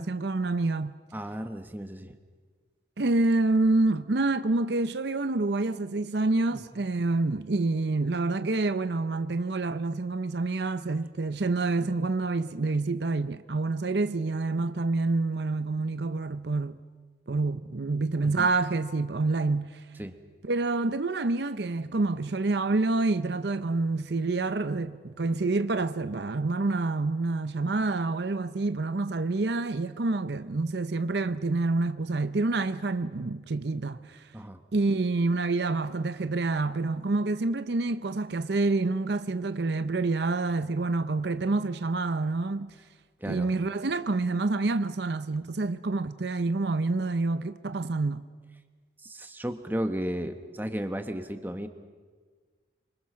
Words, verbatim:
Con una amiga. A ver, decime si sí. Em, nada, como que yo vivo en Uruguay hace seis años em, y la verdad que, bueno, mantengo la relación con mis amigas este, yendo de vez en cuando a vis- de visita y- a Buenos Aires y además también, bueno, me comunico por, por, por, viste, Ujú. mensajes y online. Sí. Pero tengo una amiga que es como que yo le hablo y trato de conciliar, de coincidir para hacer, para armar una, una llamada o algo así, ponernos al día, y es como que, no sé, siempre tiene alguna excusa. Tiene una hija mm, chiquita Ajá. y una vida bastante ajetreada, pero como que siempre tiene cosas que hacer y nunca siento que le dé prioridad a decir, bueno, concretemos el llamado, ¿no? Y mis Claro. relaciones con mis demás amigas no son así, entonces es como que estoy ahí como viendo, digo, ¿qué está pasando? Yo creo que, ¿sabes qué? Me parece que soy tu amigo.